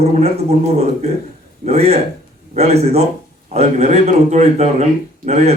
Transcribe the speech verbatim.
ஒரு மணி நேரத்துக்கு கொண்டு வருவதற்கு நிறைய வேலை செய்தோம். அதற்கு நிறைய பேர் ஒத்துழைத்தவர்கள் நிறைய